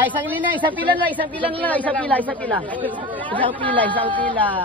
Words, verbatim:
Isang linya, isang pila na, isang pila na, isang pila, isang pila. Isang pila, isang pila.